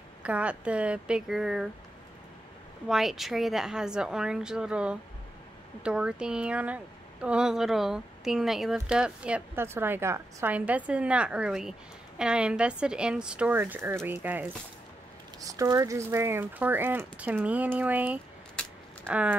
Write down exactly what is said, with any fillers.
got the bigger white tray that has an orange little door thingy on it. The little thing that you lift up. Yep, that's what I got. So I invested in that early. And I invested in storage early, guys. Storage is very important to me anyway. Um,